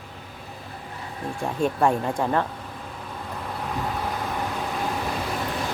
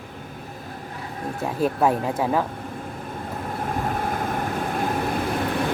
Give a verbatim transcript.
นี่จะเฮ็ดไว้เนาะจ้ะเนาะ